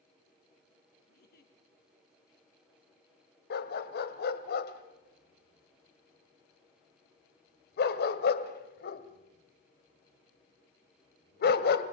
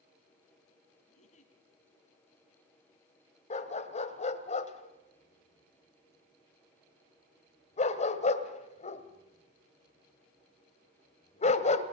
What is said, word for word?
(no speech)